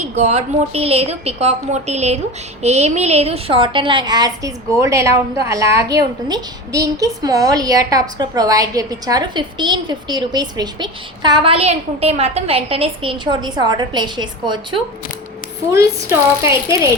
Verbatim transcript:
God Motie లేదు, peacock Motie లేదు, ఏమీ లేదు. Short and as it is gold ఎలా ఉందో అలాగే ఉంటుంది. దీనికి స్మాల్ ఇయర్ టాప్స్ కూడా ప్రొవైడ్ చేయించారు. Fifteen fifty rupees free shipping. కావాలి అనుకుంటే మాత్రం వెంటనే స్క్రీన్ షాట్ తీసి ఆర్డర్ ప్లేస్ చేసుకోవచ్చు. ఫుల్ స్టాక్ అయితే రెడీ